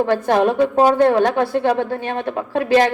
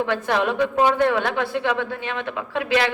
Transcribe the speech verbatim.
बच्चा हो लो कोई पर्दे होला कसैको अब दुनियाँमा त भर्खर बिहा